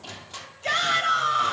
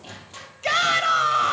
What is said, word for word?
Got him!